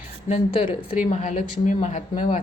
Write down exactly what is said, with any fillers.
नंतर श्री महालक्ष्मी महात्म्य वाच